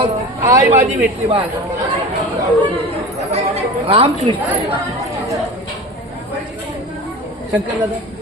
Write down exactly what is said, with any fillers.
आई माझी भेटली बा रामकृष्ण शंकर दादा